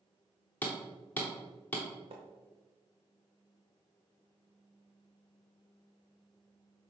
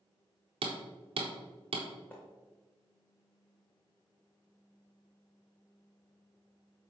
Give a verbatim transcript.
(no speech)